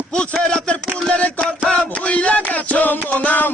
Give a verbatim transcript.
পুলসেরাতের পুলের কথা ভুইলা গেছো মনা